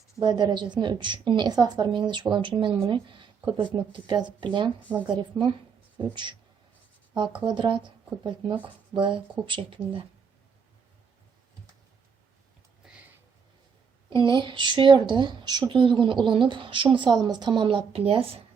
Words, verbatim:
B derecesinde üç. Şimdi esas var mengdeş olan için ben bunu köpeltmek dep yazıp bilen. Logaritmi üç a kvadrat köpeltmek b kub şeklinde. Şimdi şu yerde şu düzgünü ulanıp şu misalımızı tamamlap bileceğiz.